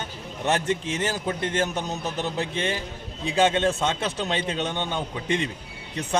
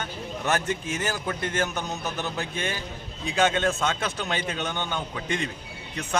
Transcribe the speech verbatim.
ರಾಜ್ಯಕ್ಕೆ ಏನೇನು ಕೊಟ್ಟಿದೆ ಅಂತನ್ನುವಂಥದ್ರ ಬಗ್ಗೆ ಈಗಾಗಲೇ ಸಾಕಷ್ಟು ಮಾಹಿತಿಗಳನ್ನು ನಾವು ಕೊಟ್ಟಿದ್ದೀವಿ. ಕಿಸಾನ್